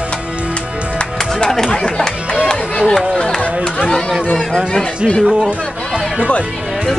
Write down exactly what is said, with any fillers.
知らないんだよ。お笑い芸能の話を。すごい。